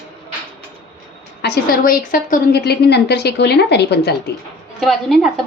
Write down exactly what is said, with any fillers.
असे सर्व एक साथ करून घेतले की नंतर शेकवले ना तरी पण चालतील. त्या बाजूने ना असं